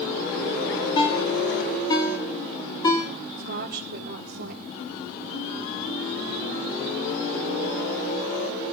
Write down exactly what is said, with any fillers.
Scotched but not slain.